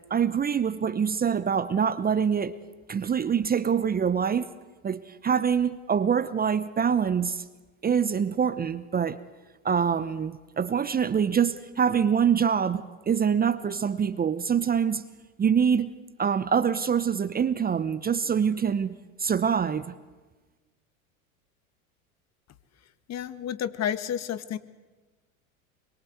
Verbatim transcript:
I agree with what you said about not letting it completely take over your life. Like having a work life balance is important, but um, unfortunately, just having one job isn't enough for some people. Sometimes you need um, other sources of income just so you can survive. Yeah, with the prices of things.